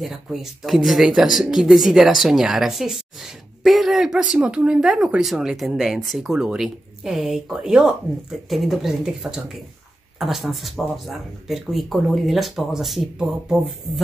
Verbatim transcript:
Era questo. Chi desidera, chi desidera sognare. Sì, sì. Per il prossimo autunno-inverno quali sono le tendenze, i colori? Eh, io, tenendo presente che faccio anche abbastanza sposa, per cui i colori della sposa si può, può